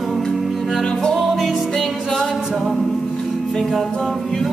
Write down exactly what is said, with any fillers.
Out of all these things I've done, think I love you.